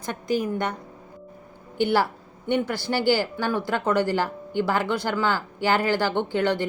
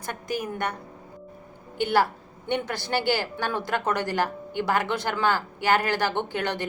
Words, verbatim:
ಆಸಕ್ತಿಯಿಂದ. ಇಲ್ಲ, ನಿನ್ನ ಪ್ರಶ್ನೆಗೆ ನಾನು ಉತ್ತರ ಕೊಡೋದಿಲ್ಲ. ಈ ಭಾರ್ಗವ್ ಶರ್ಮಾ ಯಾರು ಹೇಳಿದಾಗೂ ಕೇಳೋದಿಲ್ಲ.